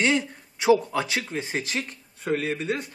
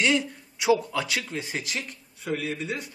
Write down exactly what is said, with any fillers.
çok açık ve seçik söyleyebiliriz.